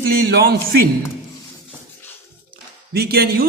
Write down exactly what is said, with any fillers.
long fin, we can use